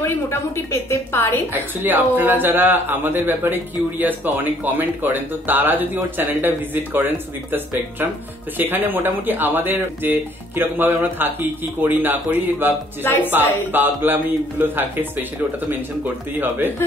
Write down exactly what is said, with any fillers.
মোটামুটি পেতে পারেন। অ্যাকচুয়ালি আপনারা যারা আমাদের ব্যাপারে কিউরিয়াস বা অনেক কমেন্ট করেন, তো তারা যদি ওর চ্যানেলটা ভিজিট করেন সুদীপ্তা স্পেকট্রাম, তো সেখানে মোটামুটি আমাদের যে কিরকম ভাবে আমরা থাকি, কি করি না করি বা পাগলামি গুলো থাকে স্পেশালি ওটা তো মেনশন করতেই হবে।